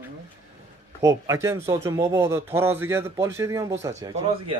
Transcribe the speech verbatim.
Xo'p, aka misol uchun mabodo taroziga deb olishadigan bo'lsa-chi aka? Taroziga